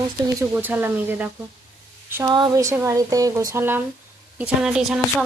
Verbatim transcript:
সমস্ত কিছু গোছালাম, এই যে দেখো সব এসে বাড়িতে গোছালাম, বিছানা টিছানা সব